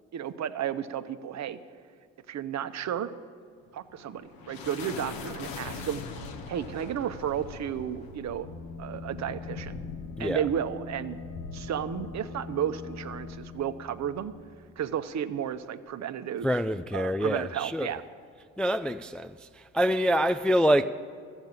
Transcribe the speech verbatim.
You know, but I always tell people, hey, if you're not sure, talk to somebody, right? Go to your doctor and ask them, hey, can I get a referral to, you know, a, a dietitian? And yeah. they will. And some, if not most insurances will cover them because they'll see it more as like preventative. Preventative care, uh, preventative yeah, health. Sure. Yeah. No, that makes sense. I mean, yeah, I feel like